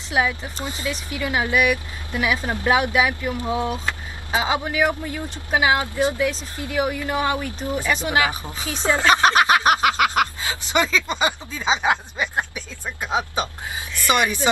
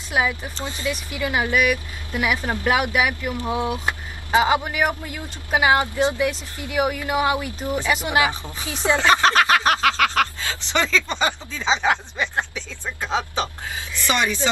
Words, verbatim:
Sluiten. Vond je deze video nou leuk? Dan even een blauw duimpje omhoog. Uh, abonneer op mijn YouTube kanaal. Deel deze video. You know how we do. En zo naar Giselle. Sorry voor die naar deze kant op. Sorry, sorry.